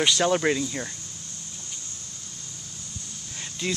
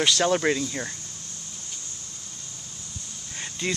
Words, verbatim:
They're celebrating here. Do you